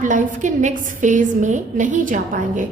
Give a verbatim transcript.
Life के next phase में नहीं जा पाएंगे।